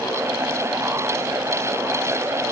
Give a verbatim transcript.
(no speech)